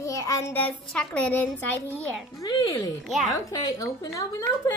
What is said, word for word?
here, and there's chocolate inside here. Really? Yeah. Okay, open, open, open.